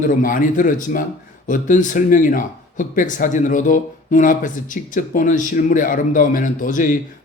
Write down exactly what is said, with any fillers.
으로 많이 들었지만 어떤 설명이나 흑백 사진으로도 눈앞에서 직접 보는 실물의 아름다움에는 도저히